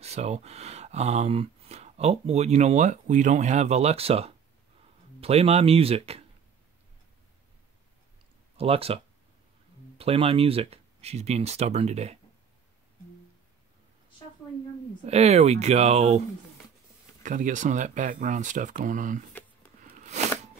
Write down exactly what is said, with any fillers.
So, um, oh, well, you know what? We don't have Alexa. Play my music. Alexa, play my music. She's being stubborn today. Shuffling your music. There we go. Got to get some of that background stuff going on.